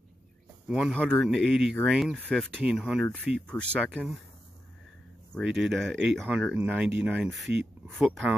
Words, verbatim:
one hundred eighty grain, fifteen hundred feet per second, rated at eight hundred ninety-nine feet foot pounds